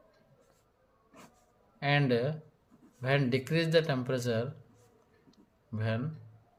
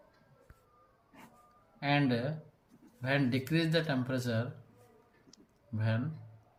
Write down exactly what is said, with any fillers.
And uh, when decrease the temperature, when